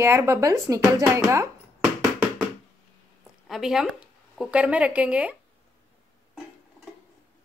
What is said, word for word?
Air bubbles निकल जाएगा। अभी हम कुकर में रखेंगे।